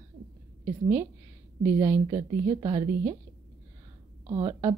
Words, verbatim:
इसमें डिज़ाइन कर दी है, उतार दी है। और अब